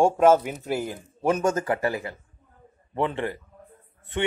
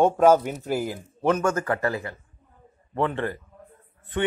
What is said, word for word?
Opera வின்ஃப்ரேயின் ஒன்பது கட்டளைகள். ஒன்று.